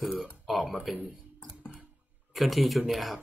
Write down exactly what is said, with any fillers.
คือออกมาเป็นเคลื่อนที่ชุดนี้ครับ